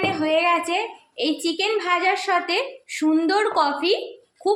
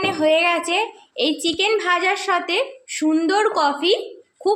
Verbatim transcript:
হয়ে গেছে এই চিকেন ভাজার সাথে সুন্দর কফি। খুব